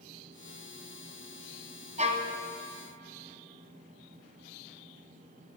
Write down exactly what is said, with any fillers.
(no speech)